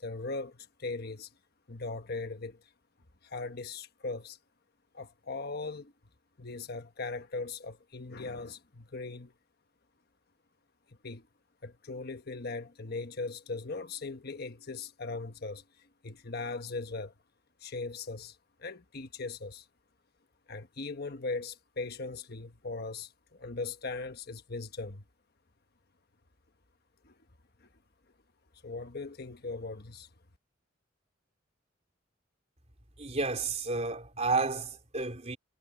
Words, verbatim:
the rugged terrace dotted with hardy scrubs. Of all these are characters of India's green epic. I truly feel that the nature does not simply exist around us, it lives with us, shapes us, and teaches us, and even waits patiently for us to understand its wisdom. So, what do you think about this? Yes, uh, as uh, we